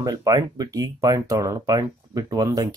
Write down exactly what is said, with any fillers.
ಆಮೇಲೆ ಪಾಯಿಂಟ್ ಬಿಟ್ಟು ಈಗ ಪಾಯಿಂಟ್ ತೊಗೊಳೋಣ. ಪಾಯಿಂಟ್ ಬಿಟ್ಟು ಒಂದು ಅಂಕಿ